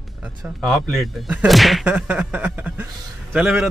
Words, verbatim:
अच्छा आप लेट है चले फिर